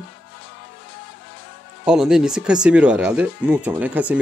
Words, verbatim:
Alanda en iyisi Casemiro herhalde. Muhtemelen Casemiro